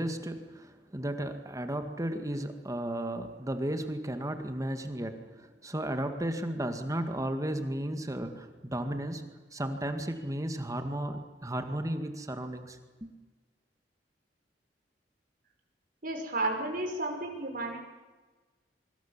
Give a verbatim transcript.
best that uh, adopted is uh, the ways we cannot imagine yet. So adaptation does not always means uh, dominance. Sometimes it means harmo- harmony with surroundings. Yes, harmony is something humanity